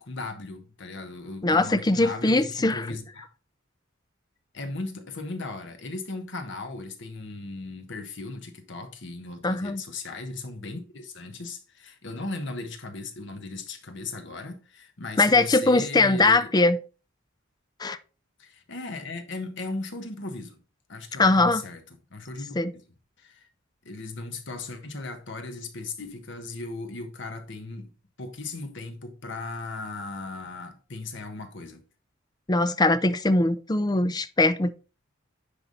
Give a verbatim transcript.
com W, tá ligado? Eu Nossa, coloco que com W e difícil. improviso. É muito, foi muito da hora. Eles têm um canal, eles têm um perfil no TikTok e em outras redes Aham. sociais, eles são bem interessantes. Eu não lembro o nome deles de cabeça, o nome deles de cabeça agora, mas Mas se é tipo um stand-up? você. É, é, é, é um show de improviso. Acho que é o nome Aham, certo. É um show de sei. improviso. Eles dão situações aleatórias específicas e o, e o cara tem pouquíssimo tempo pra pensar em alguma coisa. Nossa, cara, tem que ser muito esperto, muito